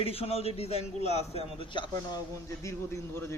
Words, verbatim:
traditional যে ডিজাইনগুলো আছে আমাদের চাঁপাইনবাবগঞ্জে দীর্ঘদিন ধরে যে